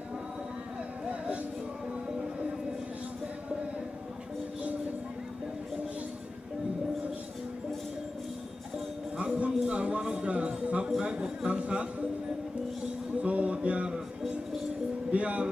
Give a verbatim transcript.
Akhons are one of the sub-tribe of Tanka, so they are, they are